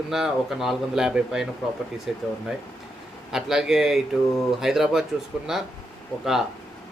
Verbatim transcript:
చూసుకున్న ఒక నాలుగు వందల యాభై పైన ప్రాపర్టీస్ అయితే ఉన్నాయి. అట్లాగే ఇటు హైదరాబాద్ చూసుకున్న ఒక